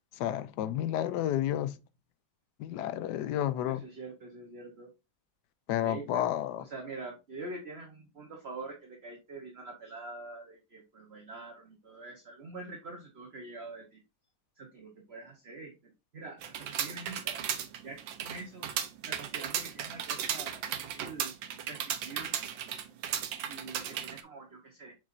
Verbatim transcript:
O sea, fue un milagro de Dios, milagro de Dios, Eso bro. es cierto, eso es cierto. Pero, Ey, pero, o pa, sea, mira, yo digo que tienes un punto a favor que te caíste viendo la pelada, de que pues bailaron y todo eso. Algún buen recuerdo se tuvo que haber llegado de ti. O sea, tú lo que puedes hacer es, te- mira, conseguir en Instagram. Ya con eso, o sea, considerando que tienes la cuenta full restringido y que tienes como, yo qué sé,